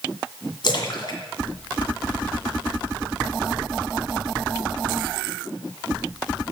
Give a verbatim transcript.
(no speech)